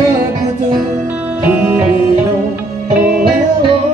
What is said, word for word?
(no speech)